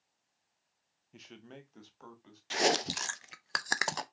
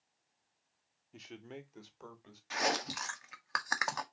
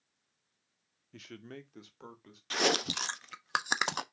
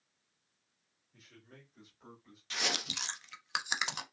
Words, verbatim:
He should make this purpose.